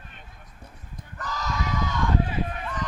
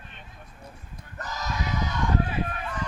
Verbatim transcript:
(no speech)